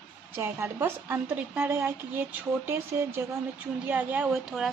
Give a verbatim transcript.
जाएगा। बस अंतर इतना रहा है कि ये छोटे से जगह में चूंदी आ गया है, वो थोड़ा